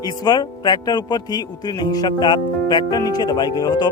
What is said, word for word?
ઈશ્વર ટ્રેક્ટર ઉપરથી ઉતરી નહીં શકતા ટ્રેક્ટર નીચે દબાઈ ગયો હતો।